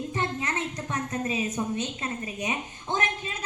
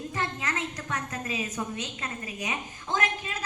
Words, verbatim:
ಇಂಥ ಜ್ಞಾನ ಇತ್ತಪ್ಪ ಅಂತಂದ್ರೆ ಸ್ವಾಮಿ ವಿವೇಕಾನಂದರಿಗೆ ಅವ್ರಂಗೆ ಕೇಳ್ದ